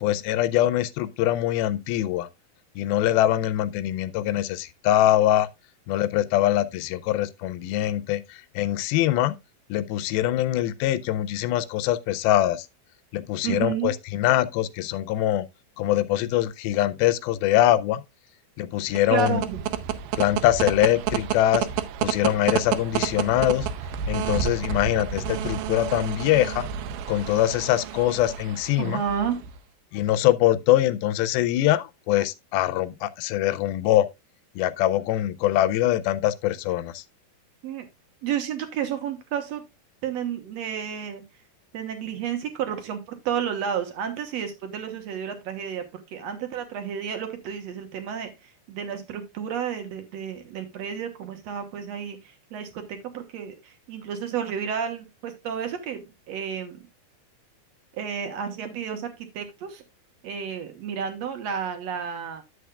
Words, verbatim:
pues era ya una estructura muy antigua y no le daban el mantenimiento que necesitaba, no le prestaban la atención correspondiente. Encima le pusieron en el techo muchísimas cosas pesadas. Le pusieron Ujú. pues tinacos que son como, como depósitos gigantescos de agua. Le pusieron Claro. plantas eléctricas, pusieron aires acondicionados. Entonces, imagínate, esta estructura tan vieja, con todas esas cosas encima, Ajá. y no soportó, y entonces ese día, pues, arru- a- se derrumbó y acabó con, con la vida de tantas personas. Eh, Yo siento que eso fue un caso de, ne- de- de negligencia y corrupción por todos los lados, antes y después de lo sucedió la tragedia, porque antes de la tragedia, lo que tú dices, el tema de, de la estructura de- de- de- del predio, de cómo estaba pues ahí la discoteca, porque incluso se volvió viral, pues todo eso que eh, eh, hacían videos arquitectos eh, mirando la, la